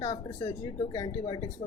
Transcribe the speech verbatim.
after surgery took antibiotics for